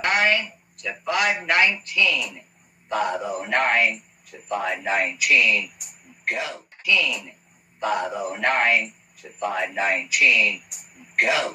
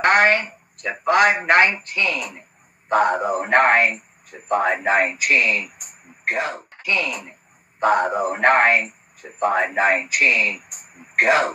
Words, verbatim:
nine to five nineteen. five oh nine to five nineteen. Go. five oh nine to five nineteen. Go.